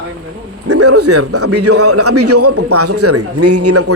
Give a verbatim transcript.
Hindi, meron sir. Naka-video ka, naka-video ko pagpasok sir eh. Hinihingi ng